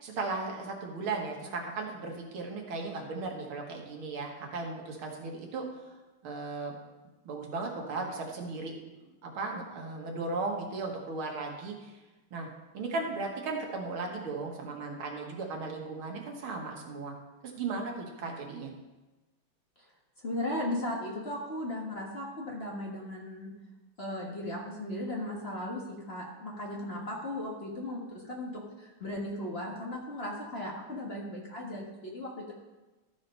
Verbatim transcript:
Setelah satu bulan ya, terus Kakak kan berpikir, "Ini kayaknya nggak bener nih kalau kayak gini ya." Kakak yang memutuskan sendiri itu, eee, bagus banget loh Kak, bisa sendiri apa, eee, ngedorong gitu ya untuk keluar lagi. Nah, ini kan berarti kan ketemu lagi dong sama mantannya juga karena lingkungannya kan sama semua. Terus gimana tuh Kak jadinya? Sebenarnya di saat itu tuh aku udah ngerasa aku berdamai dengan, eee, diri aku sendiri dan masa lalu sih, Kak. Makanya kenapa aku waktu itu memutuskan untuk berani keluar, karena aku ngerasa kayak aku udah baik-baik aja gitu. Jadi waktu itu